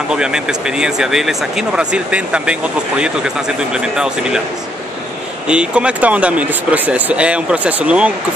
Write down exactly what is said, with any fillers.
obviamente experiencia deles. Aqui no Brasil tem também outros projetos que estão sendo implementados similares. E como é que está o andamento desse processo? É um processo longo que